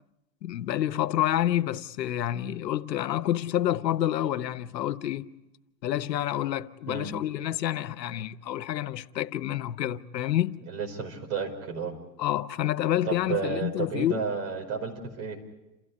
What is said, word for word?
بقالي فترة يعني، بس يعني قلت يعني انا كنتش مصدق الحوار ده الاول يعني، فقلت ايه بلاش يعني اقول لك، بلاش اقول مم. للناس يعني يعني اول حاجة انا مش متأكد منها وكده فاهمني. لسه مش متأكد اه. اه فانا اتقابلت طب يعني في طب ايه الانترفيو. ده؟ اتقابلت في ايه؟